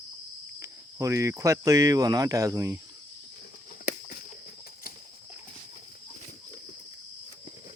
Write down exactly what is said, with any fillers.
ဟိုဒီခွက်သေးပေါ့နော်ဒါဆိုရင်